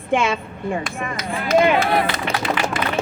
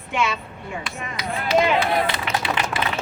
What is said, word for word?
staff nurses. Yes.